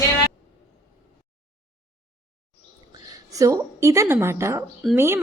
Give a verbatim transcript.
so ఇదన్నమాట మేము